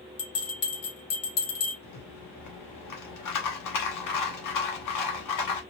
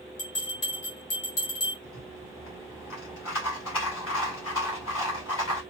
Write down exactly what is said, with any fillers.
(no speech)